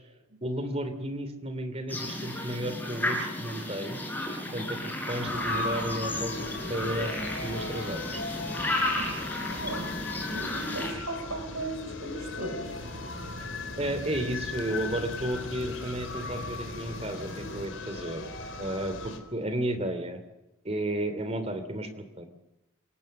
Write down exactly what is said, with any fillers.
O Lamborghini, se não me engano, é bastante maior que o outro que montei. Portanto, é capaz de demorar uma volta para duas, três horas. É, é isso, eu agora estou aqui também a tentar ver aqui em casa o que é que eu vou fazer. Uh, porque a minha ideia é, é montar aqui uma esplanada.